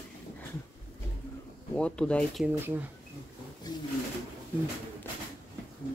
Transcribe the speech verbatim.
Вот туда идти нужно.